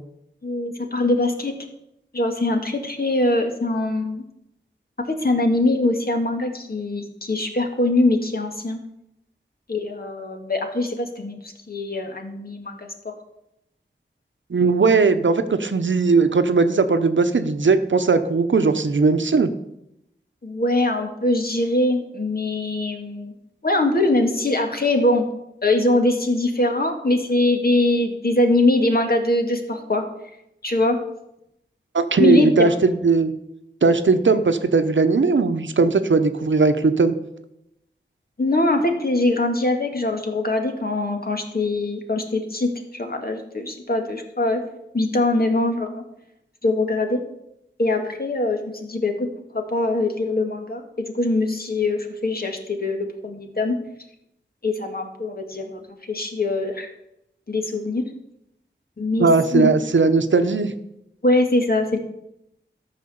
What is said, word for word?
Et ça parle de basket. Genre, c'est un très très. euh, c'est un... En fait, c'est un animé, mais aussi un manga qui, qui est super connu, mais qui est ancien. Et euh, ben, après, je sais pas si t'aimes bien tout ce qui est euh, animé, manga, sport. Hmm, Ouais, bah en fait, quand tu me dis, quand tu m'as dit ça parle de basket, j'ai direct pensé à Kuroko, genre c'est du même style. Ouais, un peu, je dirais, mais ouais, un peu le même style. Après, bon, euh, ils ont des styles différents, mais c'est des, des animés, des mangas de, de sport, quoi. Tu vois? Ok, Mais il mais est t'as bien. acheté le, t'as acheté le tome parce que t'as vu l'animé ou juste comme ça tu vas découvrir avec le tome? Non, en fait, j'ai grandi avec, genre, je le regardais quand, quand j'étais, quand j'étais petite, genre, à l'âge de, je sais pas, de, je crois, huit ans, neuf ans, genre, je le regardais. Et après, euh, je me suis dit, bah écoute, pourquoi pas euh, lire le manga. Et du coup, je me suis euh, chauffée, j'ai acheté le, le premier tome. Et ça m'a un peu, on va dire, rafraîchi euh, les souvenirs. Mais Ah, c'est la, sinon, c'est la nostalgie. ouais, c'est ça, c'est